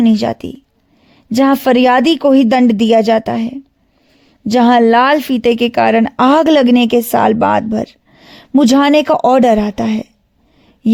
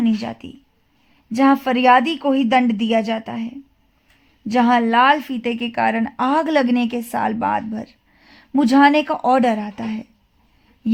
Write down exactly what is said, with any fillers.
नहीं जाती, जहाँ फरियादी को ही दंड दिया जाता है, जहाँ लाल फीते के कारण आग लगने के साल बाद भर बुझाने का ऑर्डर आता है।